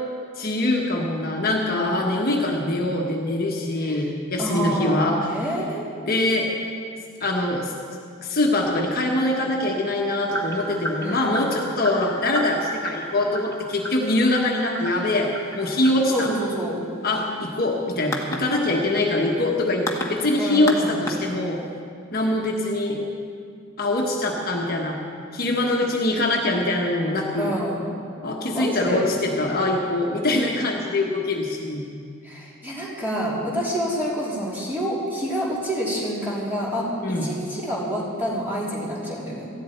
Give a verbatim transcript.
自由かもな。なんか、あ、眠いから寝ようで寝るし、休みの日は。ああ、えで、あの、ススーパーとかに買い物行かなきゃいけないなとか思ってても、まあもうちょっとダラダラしてから行こうと思って、結局夕方になってやべえ、もう日落ちた。そうそうそあ、行こうみたいな。行かなきゃいけないから行こうとか言って、別にう。日落ちたとしても、何も別に、あ、落ちちゃったみたいな。昼間のうちに行かなきゃみたいなのもなく、うん。うん。あ、気づいたら落落ちてた。あ、行こうみたいな感じで動けるし。え、なんか、私はそれこそその日を日が落ちる瞬間が、あ、1うん。日が終わったの合図になっちゃうんだよね。